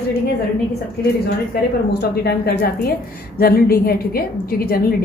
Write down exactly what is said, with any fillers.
Reading है, जरूरी नहीं कि सबके लिए रिजोनेट करे, पर मोस्ट ऑफ द टाइम कर जाती है। जनरल रीडिंग है, ठीक है, क्योंकि जनरल